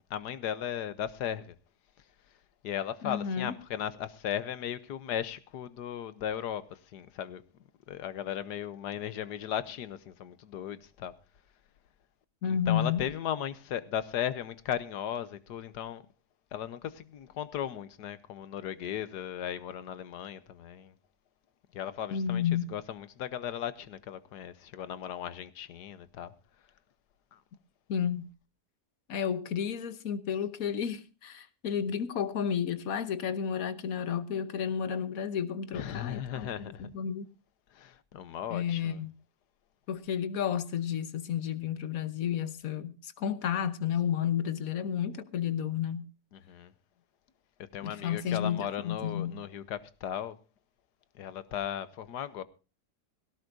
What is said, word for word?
A mãe dela é da Sérvia. E aí ela fala assim, ah, Uhum. porque na, a Sérvia é meio que o México do, da Europa, assim, sabe? A galera é meio, uma energia meio de latino, assim, são muito doidos e tal. Então ela Uhum. teve uma mãe sé- da Sérvia muito carinhosa e tudo, então ela nunca se encontrou muito, né? Como norueguesa, aí morou na Alemanha também. E ela falava justamente isso, Uhum. gosta muito da galera latina que ela conhece. Chegou a namorar um argentino e tal. Sim. É, o Cris, assim, pelo que ele, ele brincou comigo. Ele falou, ah, você quer vir morar aqui na Europa e eu querendo morar no Brasil, vamos trocar e tal. Conversou comigo. Uma ótima. Porque ele gosta disso, assim, de vir para o Brasil e essa, esse contato, né? O humano brasileiro é muito acolhedor, né? Uhum. Eu tenho uma Ele fala que amiga que sente ela muita mora falta, no, assim. no Rio Capital. E ela tá formou agora.